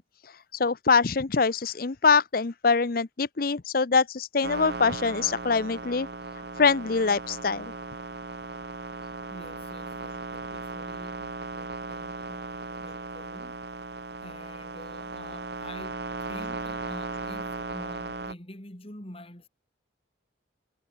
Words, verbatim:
So fashion choices impact the environment deeply, so that sustainable fashion is a climately friendly lifestyle. Yes, yes, yes. That is very, very point uh, well taken. And uh, uh, I think uh, if uh, individual minds